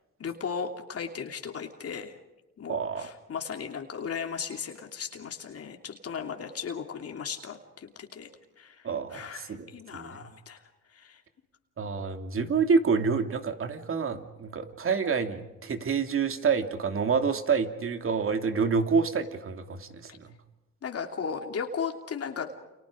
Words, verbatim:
ルポ書いてる人がいて、もうまさになんか羨ましい生活してましたね。ちょっと前までは中国にいましたって言ってて、ああ、すごいいいですね。なぁ、みたいああ、自分は結構料理、なんかあれかな、なんか海外にて定住したいとか、ノマドしたいっていうよりかは割と旅、旅行したいっていう感覚かもしれないですね。なんか。な。なんかこう、旅行ってなんか